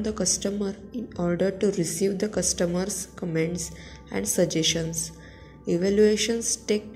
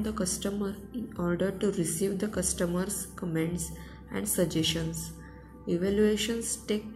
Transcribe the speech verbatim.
the customer in order to receive the customer's comments and suggestions. Evaluations take